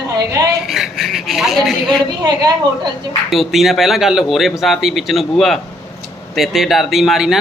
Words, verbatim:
ਹੈਗਾ ਏ ਆ ਚੰਡੀਗੜ੍ਹ ਵੀ ਹੈਗਾ ਹੋਟਲ 'ਚ। ਜੋਤੀ ਨਾਲ ਪਹਿਲਾਂ ਗੱਲ ਹੋ ਰਹੇ ਫਸਾਤੀ ਵਿੱਚ ਨੂੰ ਬੂਆ ਤੇ ਤੇ ਡਰਦੀ ਮਾਰੀ ਨਾ